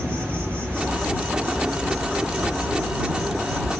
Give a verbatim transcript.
(no speech)